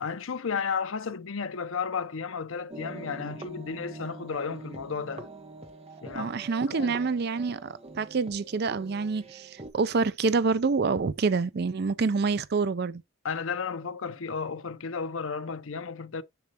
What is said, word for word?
هنشوف يعني على حسب الدنيا هتبقى فيها اربع ايام او ثلاث ايام، يعني هنشوف الدنيا لسه هناخد رايهم في الموضوع ده اه، يعني. احنا ممكن نعمل يعني باكج كده او يعني اوفر كده برضو او كده، يعني ممكن هما يختاروا برضو. انا ده اللي انا بفكر فيه، اه اوفر كده، اوفر اربع ايام، اوفر ثلاث